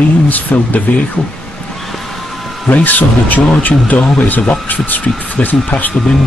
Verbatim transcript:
Scenes filled the vehicle. Ray saw the Georgian doorways of Oxford Street flitting past the window.